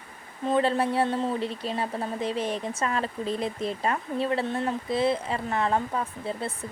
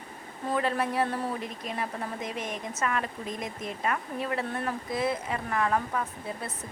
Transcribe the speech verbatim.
മൂടൽമഞ്ഞ് വന്ന് മൂടിയിരിക്കുകയാണ്. അപ്പോൾ നമ്മൾ വേഗം ചാലക്കുടിയിൽ എത്തിയിട്ടാണ്. ഇനി ഇവിടെ നിന്ന് നമുക്ക് എറണാകുളം പാസഞ്ചർ ബസ്